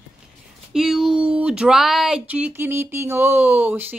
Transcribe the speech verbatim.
You dried chicken eating. Oh, see.